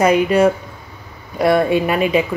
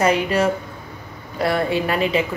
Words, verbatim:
side ਇਹਨਾਂ ਨੇ decorate